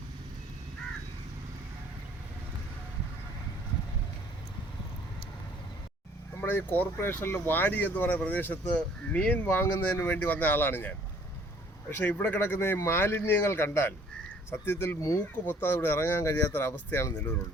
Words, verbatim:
നമ്മുടെ ഈ കോർപ്പറേഷനിൽ വാടി എന്ന് പറയുന്ന പ്രദേശത്ത് മീൻ വാങ്ങുന്നതിന് വേണ്ടി വന്ന ആളാണ് ഞാൻ. പക്ഷേ ഇവിടെ കിടക്കുന്ന ഈ മാലിന്യങ്ങൾ കണ്ടാൽ സത്യത്തിൽ മൂക്ക് പൊത്താതെ ഇവിടെ ഇറങ്ങാൻ കഴിയാത്തൊരവസ്ഥയാണ് നിലവിലുള്ളത്.